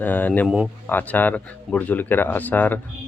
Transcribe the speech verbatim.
নেমু, আচার, বুট জলকির আচার,